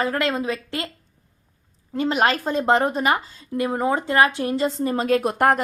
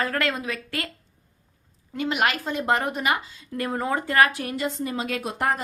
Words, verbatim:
ಒಳಗಡೆ ಒಂದು ವ್ಯಕ್ತಿ ನಿಮ್ಮ ಲೈಫಲ್ಲಿ ಬರೋದನ್ನ ನೀವು ನೋಡ್ತೀರಾ, ಚೇಂಜಸ್ ನಿಮಗೆ ಗೊತ್ತಾಗ